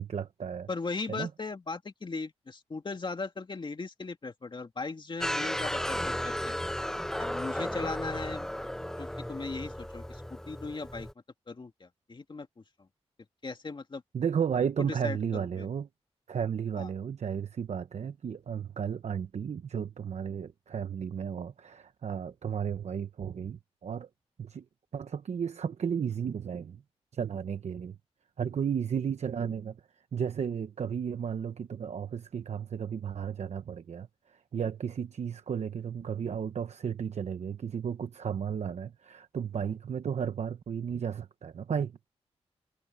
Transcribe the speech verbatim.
लगता है पर वही है ना। बात है, बात है कि ले स्कूटर ज्यादा करके लेडीज के लिए प्रेफर्ड है, और बाइक्स जो है मेल ज्यादा प्रेफर करते हैं। और मुझे चलाना है स्कूटी, तो मैं यही सोच रहा हूँ कि स्कूटी लूँ या बाइक, मतलब करूँ क्या, यही तो मैं पूछ रहा हूँ। फिर कैसे मतलब देखो भाई, खुद को तुम डिसाइड फैमिली करूँ वाले फिर। हो, फैमिली हाँ। वाले हो, जाहिर सी बात है कि अंकल आंटी जो तुम्हारे फैमिली में हो, आ, तुम्हारे वाइफ हो गई, और जी, मतलब कि ये सबके लिए इजी हो जाएगा चलाने के लिए। हर कोई इजीली चला लेगा। जैसे कभी ये मान लो कि तुम्हें ऑफिस के काम से कभी बाहर जाना पड़ गया, या किसी चीज़ को लेके तुम कभी आउट ऑफ सिटी चले गए, किसी को कुछ सामान लाना है, तो बाइक में तो हर बार कोई नहीं जा सकता है ना भाई।